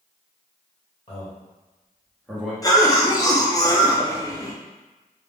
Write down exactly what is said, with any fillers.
her voice